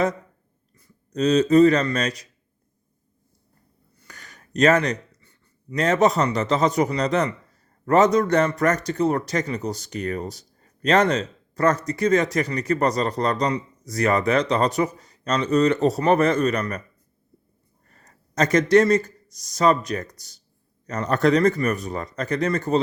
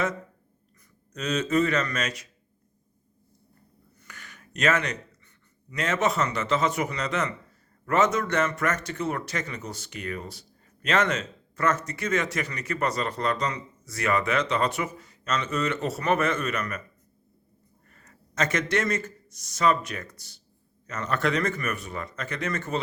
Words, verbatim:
öyrənmək. Yəni, nəyə baxanda daha çox nədən? Rather than practical or technical skills. Yəni, praktiki və ya texniki bacarıqlardan ziyadə daha çox yəni oxuma və ya öyrənmə. Academic subjects. Yəni, akademik mövzular. Academic